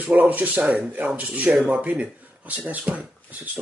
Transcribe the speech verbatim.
Well, I was just saying, I'm just sharing my opinion. I said, that's great. I said, stop.